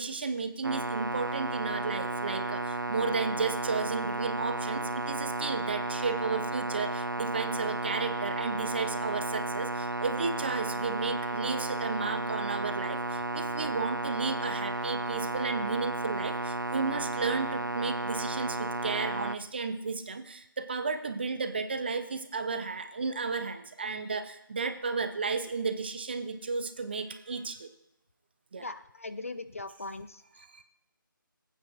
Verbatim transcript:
Decision making is important in our life, like uh, more than just choosing between options. It is a skill that shape our future, defines our character, and decides our success. Every choice we make leaves a mark on our life. If we want to live a happy, peaceful, and meaningful life, we must learn to make decisions with care, honesty, and wisdom. The power to build a better life is our ha- in our hands, and uh, that power lies in the decision we choose to make each day. Yeah. Yeah, I agree with your points.